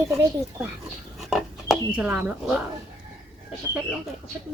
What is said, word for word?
จะได้ดีกว่ากินสลามแล้วว้าวเผ็ดลงไป